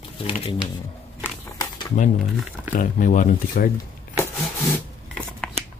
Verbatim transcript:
Ito yung inyong manual. Sorry, may warranty card.